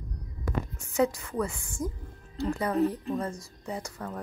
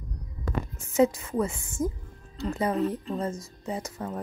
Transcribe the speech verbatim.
cette fois-ci. Donc là, vous voyez, on va se battre, enfin, on va